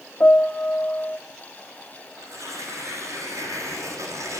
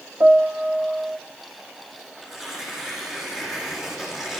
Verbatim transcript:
(no speech)